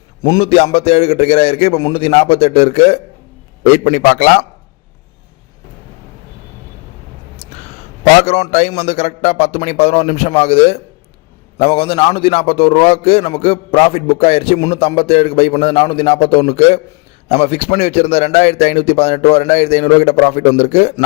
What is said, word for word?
முந்நூற்றி ஐம்பத்தேழுக்கு ட்ரிகர் ஆகிருக்கு. இப்போ முந்நூற்றி நாற்பத்தெட்டு இருக்குது. வெயிட் பண்ணி பார்க்கலாம். பார்க்குறோம். டைம் வந்து கரெக்டாக பத்து மணி பதினோரு நிமிஷம் ஆகுது. நமக்கு வந்து நானூற்றி நாற்பத்தோரு ரூபாய்க்கு நமக்கு ப்ராஃபிட் புக் ஆயிடுச்சு. முந்நூற்றி ஐம்பத்தேழுக்கு பை பண்ணது நானூற்றி நாற்பத்தொன்றுக்கு நம்ம ஃபிக்ஸ் பண்ணி வச்சுருந்த ரெண்டாயிரத்தி ஐநூற்றி பதினெட்டு ரூபா ரெண்டாயிரத்தி ஐநூறுரூவா கிட்ட ப்ராஃபிட் வந்திருக்கு.